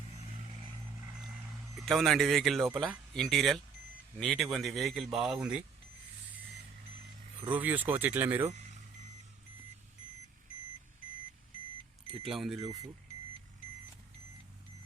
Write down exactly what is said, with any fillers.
ఇట్లా ఉందండి వెహికల్ లోపల ఇంటీరియర్ నీట్గా ఉంది, వెహికల్ బాగుంది. రూఫ్ చూసుకోవచ్చు ఇట్లా మీరు, ఇట్లా ఉంది రూఫ్.